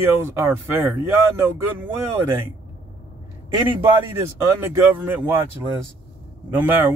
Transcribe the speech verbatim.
Videos are fair. Y'all know good and well it ain't. Anybody that's on the government watch list, no matter